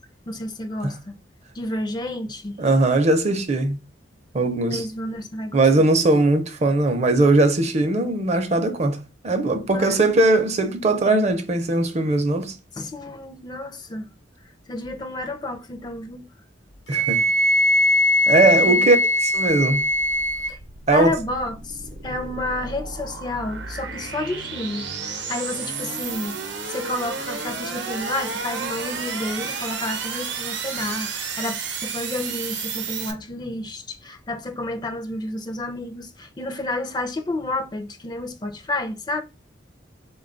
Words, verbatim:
Não sei se você gosta. Divergente. Aham, já assisti alguns. Maze Runner você vai Mas eu gostar. não sou muito fã, não. Mas eu já assisti e não, não acho nada contra. É bo- porque eu Ai, sempre, sempre tô atrás, né, de conhecer uns filmes novos. sim, nossa. Você devia ter um Letterboxd, então, viu? É, o que é isso mesmo? É um. Letterboxd é uma rede social, só que só de filme. Aí você, tipo assim, você coloca, você assiste o filme lá, você faz uma review dele, coloca lá todas as que você dá. Aí dá pra você fazer lista, você tem um watchlist, dá pra você comentar nos vídeos dos seus amigos. E no final eles fazem tipo um Wattpad, que nem o Spotify, sabe?